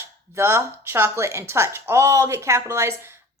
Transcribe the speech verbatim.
The Chocolate and Touch all get capitalized.